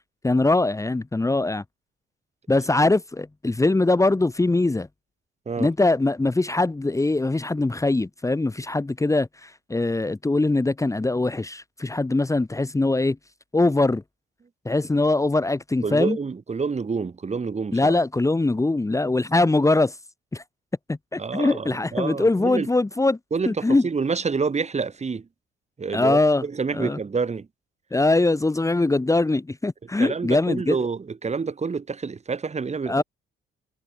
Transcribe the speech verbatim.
كان رائع يعني، كان رائع. بس عارف الفيلم ده برضو فيه ميزة، ان اه. انت ما ما فيش حد ايه، ما فيش حد مخيب، فاهم؟ ما فيش حد كده اه تقول ان ده كان اداء وحش. ما فيش حد مثلا تحس ان هو ايه، اوفر، تحس ان هو اوفر اكتنج، فاهم؟ كلهم كلهم نجوم، كلهم نجوم لا لا، بصراحة. كلهم نجوم. لا، والحياة مجرس. اه الحياة اه، بتقول فوت كل فوت فوت. كل التفاصيل، والمشهد اللي هو بيحلق فيه، اللي هو اه سميح اه، بيقدرني. ايوه صوت سمير بيقدرني. الكلام ده جامد جدا. كله الكلام ده كله اتاخد افيهات، واحنا بقينا اه